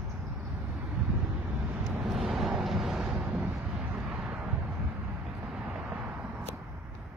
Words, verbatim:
(no speech)